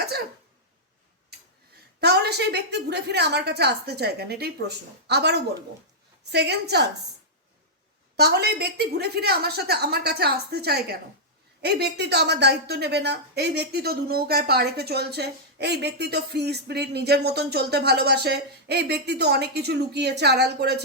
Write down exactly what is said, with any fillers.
আচ্ছা, তাহলে সেই ব্যক্তি ঘুরে ফিরে আমার কাছে আসতে চায় কেন? এটাই প্রশ্ন। আবারও বলবো, সেকেন্ড চান্স। তাহলে এই ব্যক্তি ঘুরে ফিরে আমার সাথে আমার কাছে আসতে চায় কেন? এই ব্যক্তি তো আমার দায়িত্ব নেবে না, এই ব্যক্তি তো দু নৌকায় পা রেখে চলছে, এই ব্যক্তি তো ফ্রি স্পিরিট, নিজের মতন চলতে ভালোবাসে, এই ব্যক্তি তো অনেক কিছু লুকিয়েছে, আড়াল করেছে।